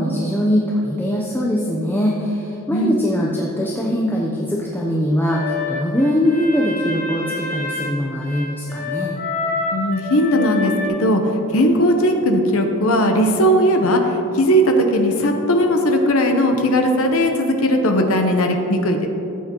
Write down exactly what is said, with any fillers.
日常に取り入れやすそうですね。毎日のちょっとした変化に気づくためには、どのぐらいの頻度で記録をつけたりするのがいいんですかね。うん、頻度なんですけど、健康チェックの記録は理想を言えば気づいた時にさっとメモするくらいの気軽さで続けると負担になりにくいです。